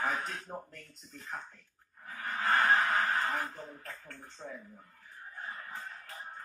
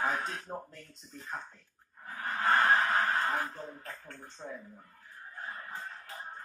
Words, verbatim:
I did not mean to be happy. I'm going back on the train now.